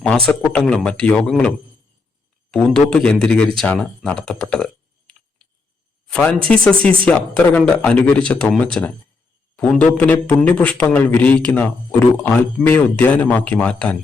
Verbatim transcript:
മാസക്കൂട്ടങ്ങളും മറ്റ് യോഗങ്ങളും പൂന്തോപ്പ് കേന്ദ്രീകരിച്ചാണ് നടത്തപ്പെട്ടത്. Francis Assisi അത്ര കണ്ട് അനുകരിച്ച തൊമ്മച്ചന് പൂന്തോപ്പിനെ പുണ്യപുഷ്പങ്ങൾ വിരിയിക്കുന്ന ഒരു ആത്മീയ ഉദ്യാനമാക്കി മാറ്റാൻ